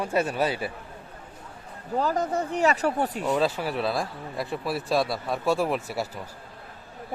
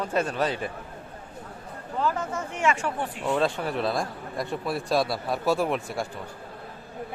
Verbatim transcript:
কেমন চাইছেন ভাই এটা? জোড়াটা চাইছি একশো পঁচিশ। ওরার সঙ্গে জোড়া না, একশো পঁচিশ চাওয়া দাম। আর কত বলছে কাস্টমার?